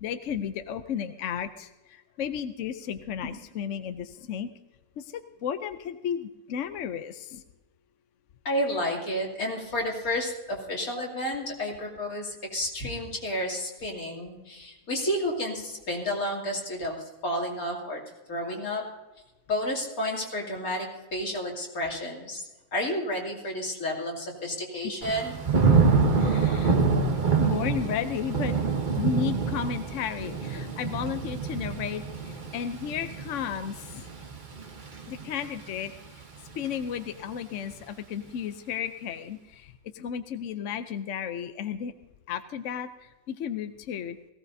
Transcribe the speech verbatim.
They could be the opening act. Maybe do synchronized swimming in the sink. Who said boredom can be glamorous? I like it. And for the first official event, I propose extreme chair spinning. We see who can spin the longest without falling off or throwing up. Bonus points for dramatic facial expressions. Are you ready for this level of sophistication? Born ready, but need commentary. I volunteer to narrate, and here comes the candidate spinning with the elegance of a confused hurricane. It's going to be legendary, and after that, we can move to